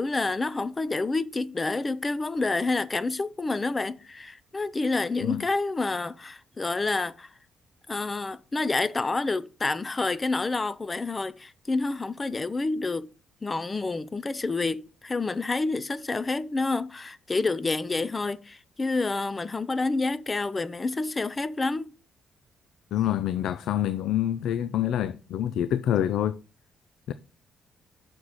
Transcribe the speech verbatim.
là nó không có giải quyết triệt để được cái vấn đề hay là cảm xúc của mình đó bạn. Nó chỉ là Đúng những rồi. cái mà gọi là ờ, nó giải tỏa được tạm thời cái nỗi lo của bạn thôi, chứ nó không có giải quyết được ngọn nguồn của cái sự việc. Theo mình thấy thì sách self-help nó chỉ được dạng vậy thôi, chứ ờ, mình không có đánh giá cao về mảng sách self-help lắm. Đúng rồi, mình đọc xong mình cũng thấy có nghĩa là đúng là chỉ tức thời thôi.